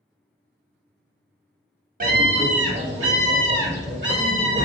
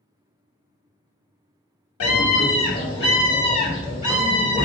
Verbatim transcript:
(no speech)